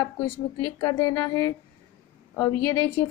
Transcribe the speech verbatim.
आपको इसमें क्लिक कर देना है। अब ये देखिए